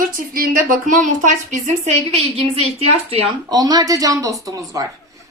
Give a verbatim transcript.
Huzur çiftliğinde bakıma muhtaç bizim sevgi ve ilgimize ihtiyaç duyan onlarca can dostumuz var.